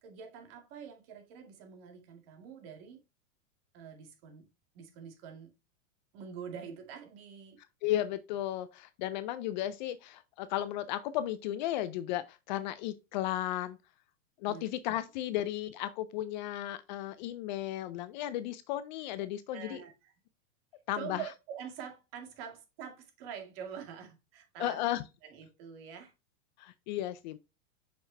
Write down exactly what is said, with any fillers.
kegiatan apa yang kira-kira bisa mengalihkan kamu dari, eee, diskon diskon-diskon menggoda itu tadi? Iya betul, dan memang juga sih, eee, kalau menurut aku pemicunya ya juga karena iklan, Mmm. notifikasi dari aku punya, eee, email bilang, "Eh, ada diskon nih, ada diskon." Jadi Nah, tambah coba tuh unsub unscub subscribe coba, tahan Heeh. dengan itu ya. Iya sih.